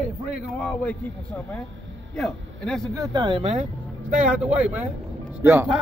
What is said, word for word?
A friend gonna always keep him something, man. Yeah, and that's a good thing, man. Stay out the way, man. Stay yeah.